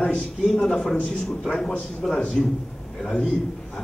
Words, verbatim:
Na esquina da Francisco Trem com Assis Brasil, era ali.